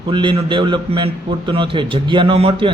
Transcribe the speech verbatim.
પુલ્લીનું development પૂરતું ન થયું, જગ્યા ન મળતી હોય